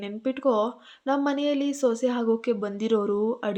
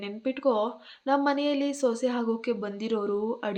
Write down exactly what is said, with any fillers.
ನೆನ್ಪಿಟ್ಕೋ, ನಮ್ಮ ಮನೆಯಲ್ಲಿ ಸೊಸೆ ಆಗೋಕೆ ಬಂದಿರೋರು ಅಡಿ